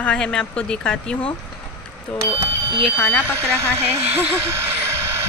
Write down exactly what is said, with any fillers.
रहा है मैं आपको दिखाती हूँ। तो ये खाना पक रहा है